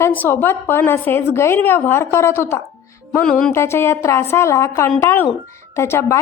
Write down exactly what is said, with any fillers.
त्यांसोबत पण असेच गैरव्यवहार करत होता. म्हणून त्याच्या या त्रासाला कंटाळून त्याच्या